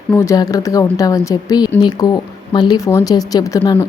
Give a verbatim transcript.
నువ్వు జాగ్రత్తగా ఉంటావని చెప్పి నీకు మళ్ళీ ఫోన్ చేసి చెబుతున్నాను.